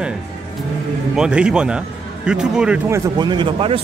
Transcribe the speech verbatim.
뭐 네이버나 유튜브를 통해서 보는 게 더 빠를 수